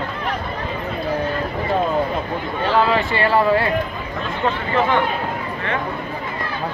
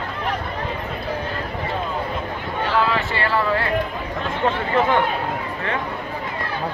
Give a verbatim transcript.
Έλα, εσύ, έλα εδώ, ε. Θα το σηκώσετε δυο σας.